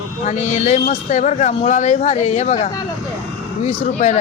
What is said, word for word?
आणि लय मस्त आहे बरं का, मुळा लय भारी आहे. हे बघा वीस रुपयाला.